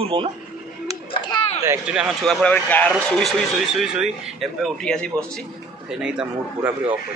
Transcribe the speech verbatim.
ना एक्चुअली आम छुआ पूरा car Shuey Shuey Shuey Shuey Shuey एवं उठी आसी बस नहीं मूड पूरा पूरी अफ